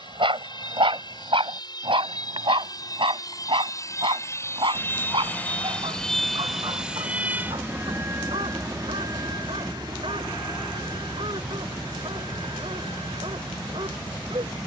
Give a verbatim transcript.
(no speech)